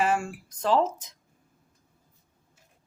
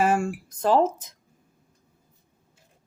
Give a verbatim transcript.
um, salt.